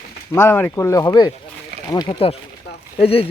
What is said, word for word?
মারামারি করলে হবে আমার সাথে। এই যে